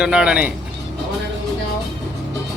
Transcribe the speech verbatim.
ఉన్నాడని